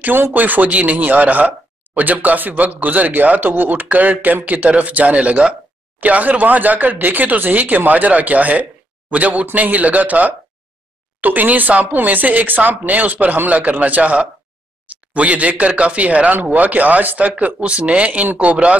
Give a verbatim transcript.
क्यों कोई फौजी नहीं आ रहा, और जब काफी वक्त गुजर गया तो वो उठकर कैंप की तरफ जाने लगा कि आखिर वहां जाकर देखे तो सही कि माजरा क्या है। वो जब उठने ही लगा था तो इन्हीं सांपों में से एक सांप ने उस पर हमला करना चाहा। वो ये देखकर काफी हैरान हुआ कि आज तक उसने इन कोबराज